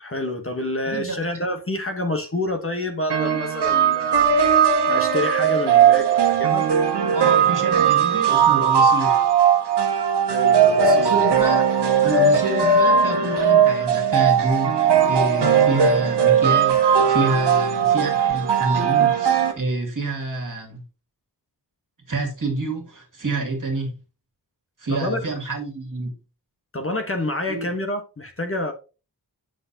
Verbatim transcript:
حلو، طب ال نبدأ الشارع ده فيه حاجة مشهورة طيب أقدر مثلًا أشتري حاجة من هناك والّا كده؟ آه، في شارع جانبي اسمه الرصيف. أيوه الرصيف. الرصيف ده آه، الرصيف ده فيها كل حاجة أنت عايزها، فيها هدوم، آآ فيها مكياج، فيها فيها محلّقين، آآ فيها فيها استوديو، فيها إيه تاني، طب فيها أنا فيها محل طب أنا كان معايا إمم. كاميرا محتاجة